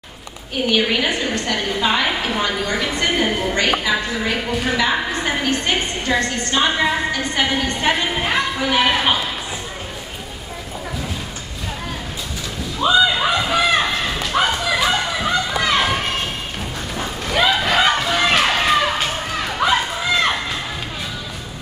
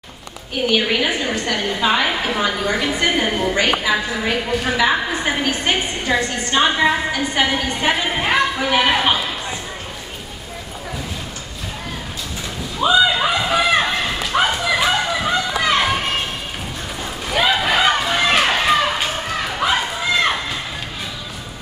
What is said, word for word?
In the arenas, number seventy-five, Yvonne Jorgensen, then will rake. After the rake, we'll come back with seventy-six, Darcy Snodgrass, and seventy-seven, Rolanda Collins.